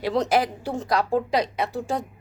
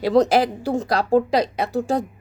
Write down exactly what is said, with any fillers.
এবং একদম কাপড়টা এতটা